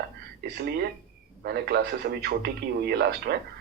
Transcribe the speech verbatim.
इसलिए मैंने क्लासेस अभी छोटी की हुई है लास्ट में,